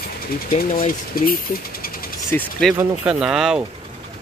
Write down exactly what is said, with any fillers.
E quem não é inscrito, se inscreva no canal.